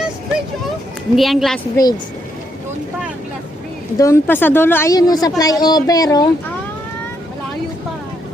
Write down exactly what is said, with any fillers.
Glass bridge, oh. Hindi ang glass bridge. Doon pa, glass bridge. Doon pa sa dulo. Ayun yung sa flyover, oh. Ah, malayo pa.